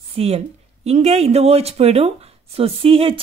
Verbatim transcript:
Cl. இங்கே இந்த OH போய்டும். So C H